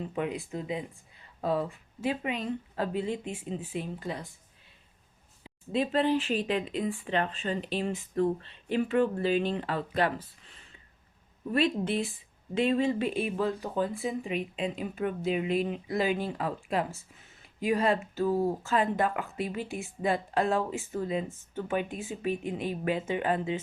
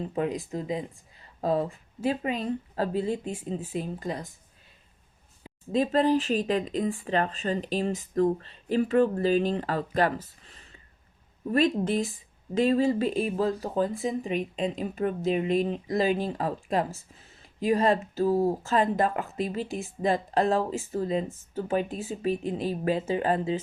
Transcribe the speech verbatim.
for students of differing abilities in the same class. Differentiated instruction aims to improve learning outcomes. With this, they will be able to concentrate and improve their learning outcomes. You have to conduct activities that allow students to participate in a better understanding